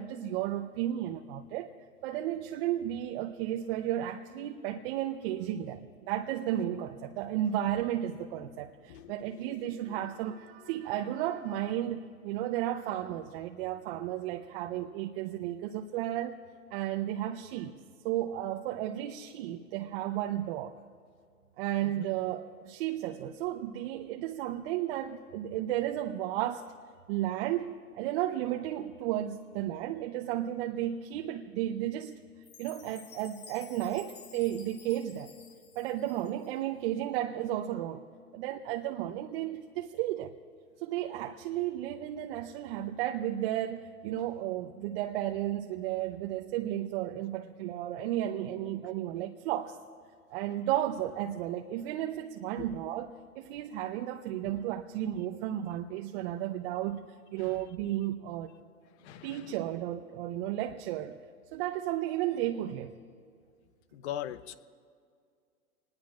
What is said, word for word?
That is your opinion about it. But then it shouldn't be a case where you're actually petting and caging them. That is the main concept. The environment is the concept, where at least they should have some. See, I do not mind, you know, there are farmers, right? There are farmers like having acres and acres of land, and they have sheep. So uh, for every sheep, they have one dog and uh, sheep as well. So they, it is something that there is a vast land, and they're not limiting towards the land. It is something that they keep it. They, they just, you know, at, at, at night they, they cage them. But at the morning, I mean, caging, that is also wrong. But then at the morning, they, they free them. So they actually live in their natural habitat with their, you know, uh, with their parents, with their with their siblings, or in particular, or any any any anyone, like flocks and dogs as well. Like even if it's one dog, if he is having the freedom to actually move from one place to another without, you know, being uh, teachered or, or you know lectured, so that is something even they could live. Got it.